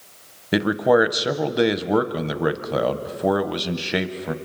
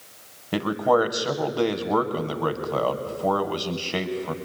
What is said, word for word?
It required several days' work on the Red Cloud before it was in shape for